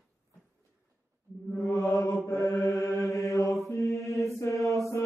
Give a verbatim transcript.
Nuovo per